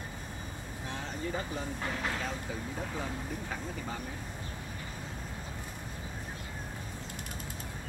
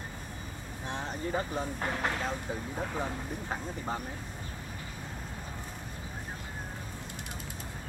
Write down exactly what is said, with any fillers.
À, dưới đất lên, cao từ dưới đất lên đứng thẳng thì ba mét.